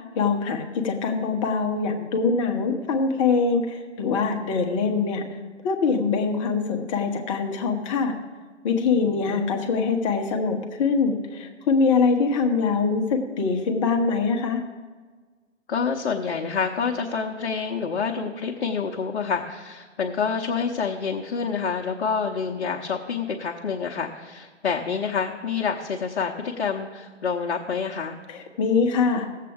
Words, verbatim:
ลองหากิจกรรมเบาๆอย่างดูหนังฟังเพลงหรือว่าเดินเล่นเนี่ยเพื่อเบี่ยงเบนความสนใจจากการช็อปค่ะวิธีเนี้ยก็ช่วยให้ใจสงบขึ้นคุณมีอะไรที่ทำแล้วรู้สึกดีขึ้นบ้างไหมอะคะ ก็ส่วนใหญ่นะคะก็จะฟังเพลงหรือว่าดูคลิปในยูทูบอะค่ะมันก็ช่วยให้ใจเย็นขึ้นนะคะแล้วก็ลืมอยากช้อปปิ้งไปพักหนึ่งอะค่ะแบบนี้นะคะมีหลักเศรษฐศาสตร์พฤติกรรมรองรับไหมอะคะมีค่ะ